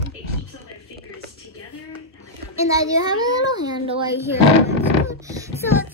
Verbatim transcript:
it keeps all their fingers together. And, like, and I do have a little handle right here. So it's